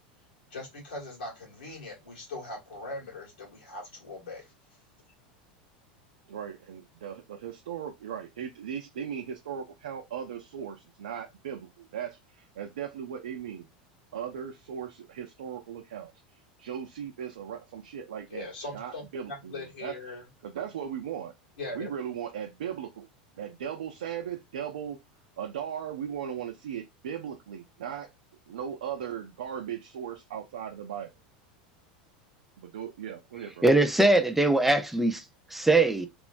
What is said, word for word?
Just because it's not convenient, we still have parameters that we have to obey. Right, and the, the historical, right, they, they, they mean historical count, other sources, not biblical. That's that's definitely what they mean. Other sources, historical accounts. Josephus or some shit like that. Yeah, something not biblical. Not here. Because that's what we want. Yeah, we yeah. really want that biblical. That double Sabbath, double Adar, we want to want to see it biblically, not no other garbage source outside of the Bible. But go, yeah, go ahead, bro. And it said that they will actually say